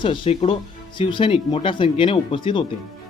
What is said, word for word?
शेकडो शिवसैनिक मोठ्या संख्येने उपस्थित होते.